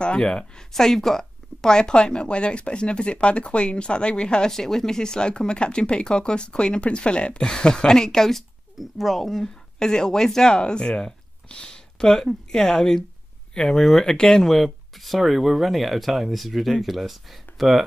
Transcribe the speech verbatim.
Yeah. So you've got by appointment where they're expecting a visit by the Queen. So they rehearse it with Missus Slocum and Captain Peacock or the Queen and Prince Philip. And it goes wrong, as it always does. Yeah. But, yeah, I mean, yeah, we were again, we're sorry, we're running out of time. This is ridiculous. Mm. But